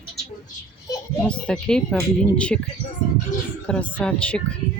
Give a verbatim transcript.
Ось такий павлінчик, красавчик.